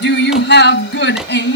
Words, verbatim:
Do you have good aim?